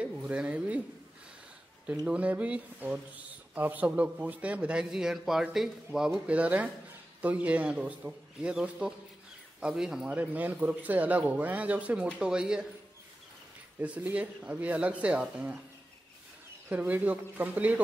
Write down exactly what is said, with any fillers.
भूरे ने भी, टिल्लू ने भी। और आप सब लोग पूछते हैं विधायक जी एंड पार्टी बाबू किधर हैं, तो ये हैं दोस्तों। ये दोस्तों अभी हमारे मेन ग्रुप से अलग हो गए हैं जब से मोटो गई है, इसलिए अभी अलग से आते हैं। फिर वीडियो कंप्लीट